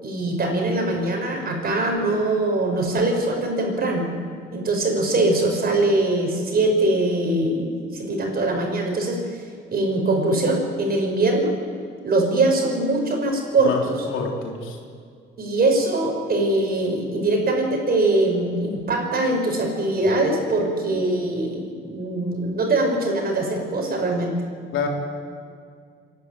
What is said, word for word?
Y también en la mañana acá no, no sale el sol tan temprano. Entonces, no sé, el sol sale siete, siete y tanto de la mañana. Entonces, en conclusión, en el invierno los días son mucho más Más cortos cortos. y eso eh, directamente te impacta en tus actividades porque mm, no te dan muchas ganas de hacer cosas realmente. Claro.